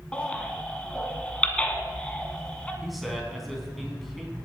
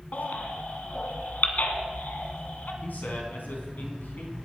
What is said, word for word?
He said, as if in